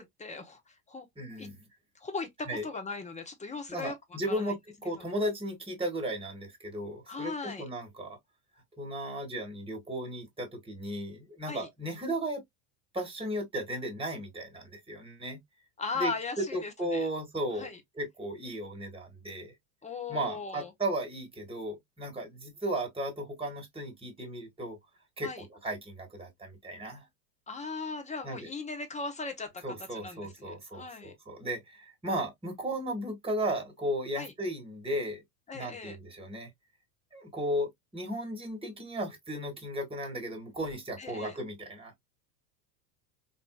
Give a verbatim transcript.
って、ほほいうん。ほぼ行ったことはい。がないので、ちょっと様子なんか、がよくわからないん自分も、こう、ですけど。友達に聞いたぐらいなんですけど、それこそはい。なんか、東南アジアに旅行に行った時に、なんかはい。値札がや場所によっては全然ないみたいなんですよね。で、ああ、怪しい聞くとですね。こう、そう、はい。結構いいお値段で、おまあ、買っお。たはいいけど、なんか実は後々他の人に聞いてみると、結構はい。高い金額だったみたいな。ああ、じゃあ、もう、なんで言い値で買わされちゃったそう形なんそうそうですね。そうそうはい。そうそう。で、まあ、向こうの物価が、こう、はい。安いんで、ええええ。なんて言うんでしょうね。こう、日本人的には普通の金額なんだけど、向こうにしては高額ええええ。みたいな。